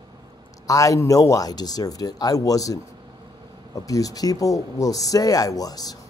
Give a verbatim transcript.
I know I deserved it. I wasn't abused. People will say I was.